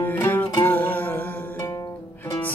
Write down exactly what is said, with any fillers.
(no speech)